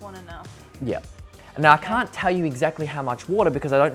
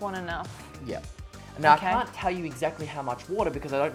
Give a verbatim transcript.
one enough? Yeah. Now, okay. I can't tell you exactly how much water because I don't